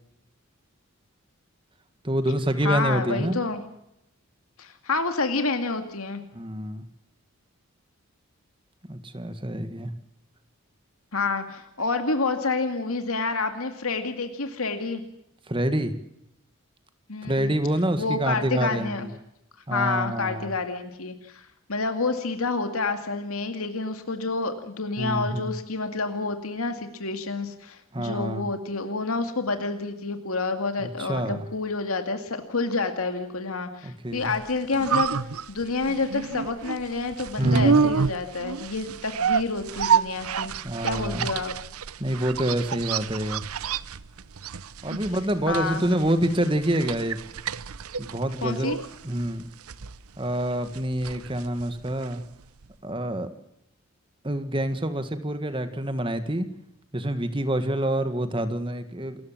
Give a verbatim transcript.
तो वो दोनों सगी बहनें हाँ होती है वही ना। तो। हाँ वो सगी बहनें होती हैं। हम्म। अच्छा ऐसा है क्या। हाँ और भी बहुत सारी मूवीज हैं यार, आपने फ्रेडी देखी, फ्रेडी? फ्रेडी। फ्रेडी वो ना हम्म उसकी वो कार्तिक कार्तिक आर्यन की। आर्यन। हाँ कार्तिक हाँ। आर्यन की। मतलब वो सीधा होता है असल में, लेकिन उसको जो दुनिया और जो हम्म। उसकी मतलब वो होती है ना सिचुएशंस, हाँ जो वो हाँ। होती है वो ना उसको बदल देती है पूरा, और बहुत अ, अच्छा। मतलब कूल हो जाता है, स- खुल जाता है बिल्कुल। हाँ ओके। कि आजकल क्या मतलब, दुनिया में जब तक सबक ना मिले हैं तो बंदा ऐसे ही हो हम्म। जाता है, ये तकदीर होती है दुनिया की। क्या बोलते हो हाँ। आप? नहीं वो तो है, सही बात है ये। और भी मतलब बहुत ऐसे, तूने हाँ। वो पिक्चर देखी है क्या एक, बहुत कौन सी? गजब। हम्म। अ, अपनी ये क्या नाम है उसका, गैंग्स ऑफ वासेपुर के डायरेक्टर ने बनाई थी, जिसमें विकी कौशल और वो था दोनों, एक,